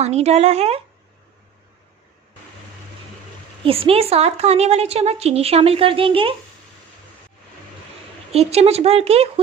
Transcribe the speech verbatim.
पानी डाला है। इसमें सात खाने वाले चम्मच चीनी शामिल कर देंगे। एक चम्मच भर के